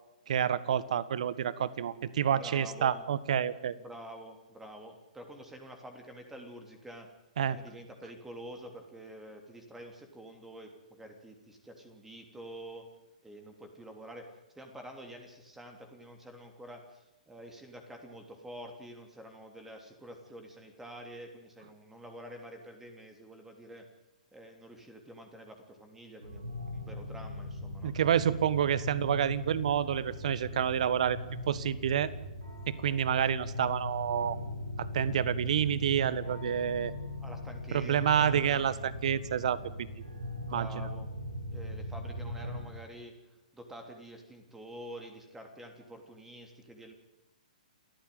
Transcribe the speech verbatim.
Che è a raccolta, quello di raccoltimo, è tipo a cesta. Bravo, Ok, ok. bravo, bravo. Però quando sei in una fabbrica metallurgica eh, Eh, diventa pericoloso perché eh, ti distrai un secondo e magari ti, ti schiacci un dito e non puoi più lavorare. Stiamo parlando degli anni sessanta, quindi non c'erano ancora eh, i sindacati molto forti, non c'erano delle assicurazioni sanitarie, quindi sai, non, non lavorare magari per dei mesi voleva dire eh, non riuscire più a mantenere la propria famiglia, quindi è un, un vero dramma, insomma, no? perché poi suppongo che essendo pagati in quel modo, le persone cercano di lavorare il più possibile e quindi magari non stavano attenti ai propri limiti, alle proprie Alla stanchezza. problematiche, alla stanchezza, esatto, e quindi immagino. Bravo. Eh, le fabbriche non erano magari dotate di estintori, di scarpe antinfortunistiche, di el-